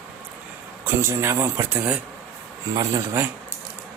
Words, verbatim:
கொஞ்சம் ஞாபகப்படுத்துங்க, மறந்துடுவேன்.